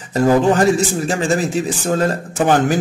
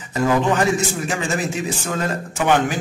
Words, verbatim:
الموضوع هل الاسم الجمعي ده بينتهي باس ولا لا؟ طبعا من